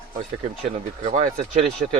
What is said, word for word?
Ось таким чином відкривається. Через чотири